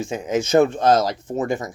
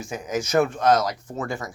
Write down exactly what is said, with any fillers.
It showed uh, like four different